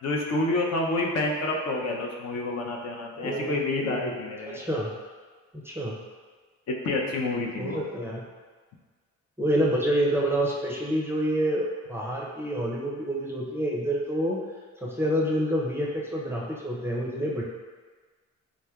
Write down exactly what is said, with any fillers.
जो स्टूडियो था वो ही बैंकरप्ट हो गया था उस मूवी को बनाते-बनाते, ऐसी कोई नींद आ रही थी मेरे। अच्छा, अच्छा। इतनी अच्छी मूवी थी वो। यार वो है ना बजट इतना बड़ा और स्पेशली जो ये बाहर की हॉलीवुड की मूवीज़ होती हैं, इधर तो सबसे ज़्यादा जो इनका वीएफएक्स और ग्राफिक्स होते हैं वो इतने बड़े